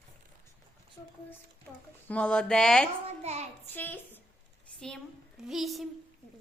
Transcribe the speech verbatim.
Молодець. Молодець. Шість, сім, вісім.